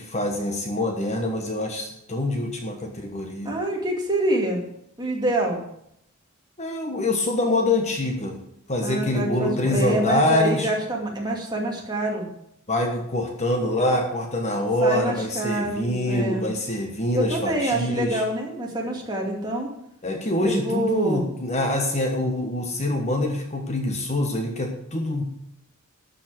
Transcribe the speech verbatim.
que fazem assim moderna, mas eu acho tão de última categoria. Ah, e o que que seria o ideal? Eu, eu sou da moda antiga. Fazer Ah, aquele tá, que bolo faz o. três É, mas aí andares, gasta, ma- é mais, sai mais caro. vai cortando lá, corta na Sai hora, mais vai caro. servindo, vai É. servindo Eu as também acho fatias. legal, né? Mas sai mais caro. Então, É que eu hoje tudo, vou. ah, assim, é, o, o ser humano ele ficou preguiçoso, ele quer tudo